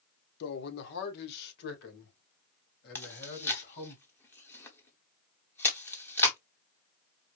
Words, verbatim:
So when the heart is stricken and the head is humbled,